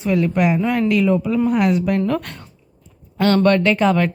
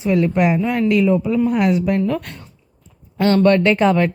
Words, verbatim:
వెళ్ళిపోయాను. అండ్ ఈ లోపల మా హస్బెండ్ బర్త్డే కాబట్టి